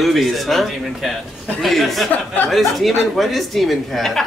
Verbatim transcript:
Movies, huh? Demon Cat. Please. What is Demon? What is Demon Cat?